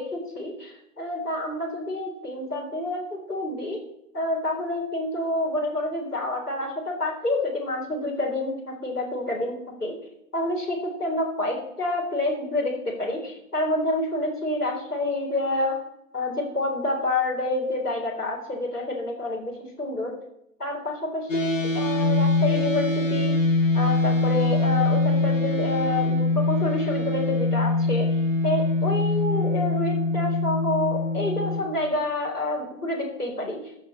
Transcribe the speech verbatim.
দেখেছি। আহ, তা আমরা যদি তিন চার দিনের একটা ট্যুর দিই, আহ, তাহলে কিন্তু মনে করো যে যাওয়াটা আর আসাটা বাদ দিয়ে যদি মাঝে দুইটা দিন থাকি বা তিনটা দিন থাকি, তাহলে সেক্ষেত্রে আমরা কয়েকটা প্লেস ঘুরে দেখতে পারি। তার মধ্যে আমি শুনেছি রাজশাহীর আহ, যে পদ্মা পাড়ের যে জায়গাটা আছে, যেটা সেটা নাকি অনেক বেশি সুন্দর। তার পাশাপাশি আহ রাজশাহী ইউনিভার্সিটি, তারপরে আহ ওইখানকার যে আহ, উম, প্রকৌশল বিশ্ববিদ্যালয়টা যেটা আছে, এ, ওই রুয়েটটা সহ এই যে সব জায়গা আহ, ঘুরে দেখতেই পারি।